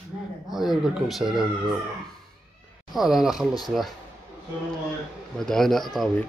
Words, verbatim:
هيا نقول لكم سلام. هذا أنا خلصنا بعد عناء طويل.